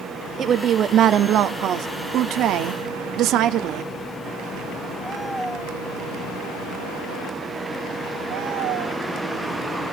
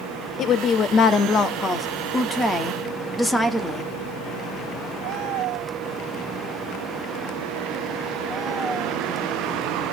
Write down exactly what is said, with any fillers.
It would be what Madame Blanc calls outré, decidedly.